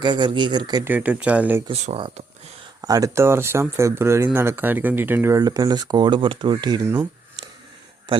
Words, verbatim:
കർഗി cricket YouTube ചാനലിലേക്ക് സ്വാഗതം. അടുത്ത വർഷം ഫെബ്രുവരിയിൽ നടക്കാനിരിക്കുന്ന ടി ട്വൻ്റി വേൾഡ് കപ്പിൻ്റെ സ്ക്വാഡ് പുറത്തുവിട്ടിരുന്നു. പല